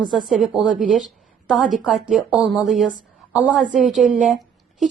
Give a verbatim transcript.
sebep olabilir. Daha dikkatli olmalıyız. Allah Azze ve Celle